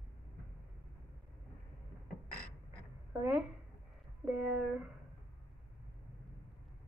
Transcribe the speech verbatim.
Okay, there